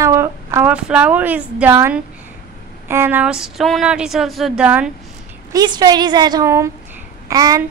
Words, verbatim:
Our, our flower is done and our stone art is also done. Please try this at home and